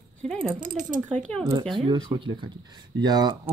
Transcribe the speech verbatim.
Celui-là, il a pas complètement craqué, en fait. Ouais, celui-là, je crois qu'il a craqué. Il y a